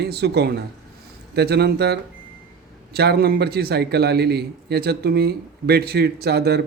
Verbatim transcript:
सुकवणार. त्याच्यानंतर चार नंबरची सायकल आलेली, याच्यात तुम्ही बेडशीट, चादर,